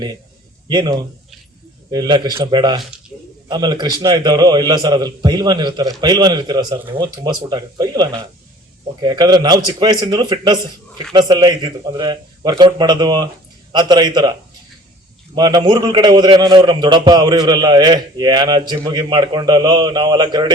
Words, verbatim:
ಏನು ಇಲ್ಲ ಕೃಷ್ಣ ಬೇಡ. ಆಮೇಲೆ ಕೃಷ್ಣ ಇದ್ದವರು ಇಲ್ಲ ಸರ್ ಅದ್ರಲ್ಲಿ ಪೈಲ್ವಾನ್ ಇರ್ತಾರೆ, ಪೈಲ್ವಾನ್ ಇರ್ತೀರ ಸರ್ ನೀವು, ತುಂಬಾ ಸೂಟ್ ಆಗುತ್ತೆ. ಪೈಲ್ವಾನ ಓಕೆ, ಯಾಕಂದ್ರೆ ನಾವು ಚಿಕ್ಕ ವಯಸ್ಸಿಂದನೂ ಫಿಟ್ನೆಸ್ ಫಿಟ್ನೆಸ್ ಅಲ್ಲೇ ಇದ್ದಿದ್ದು, ಅಂದ್ರೆ ವರ್ಕೌಟ್ ಮಾಡೋದು ಆ ತರ ಈ ತರ. ನಮ್ಮ ಊರುಗಳ ಕಡೆ ಹೋದ್ರೆ ಏನೋ ಅವ್ರು ನಮ್ಮ ದೊಡ್ಡಪ್ಪ ಅವ್ರು ಇವರೆಲ್ಲ ಏ ಏನ ಜಿಮ್ ಗಿಮ್ ಮಾಡ್ಕೊಂಡಲ್ಲೋ ನಾವೆಲ್ಲ ಗರಡಿ